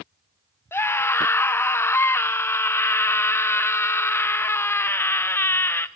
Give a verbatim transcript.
(no speech)